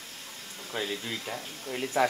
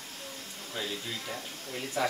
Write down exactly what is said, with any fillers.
कहिले दुईटा कहिले चार